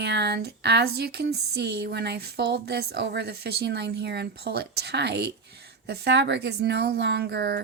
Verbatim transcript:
And as you can see, when I fold this over the fishing line here and pull it tight, the fabric is no longer